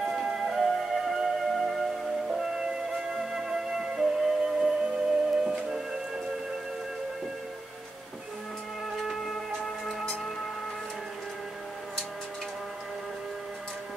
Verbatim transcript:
(no speech)